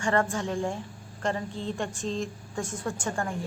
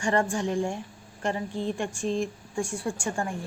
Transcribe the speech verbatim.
खराब झालेलं आहे, कारण की त्याची तशी स्वच्छता नाही आहे.